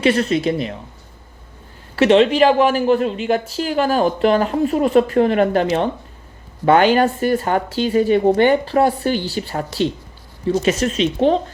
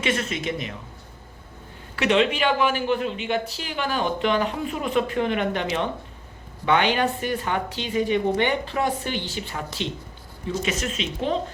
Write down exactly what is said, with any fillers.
이렇게 쓸 수 있겠네요. 그 넓이라고 하는 것을 우리가 t에 관한 어떠한 함수로서 표현을 한다면 마이너스 사 티 세제곱에 플러스 이십사 티 이렇게 쓸 수 있고,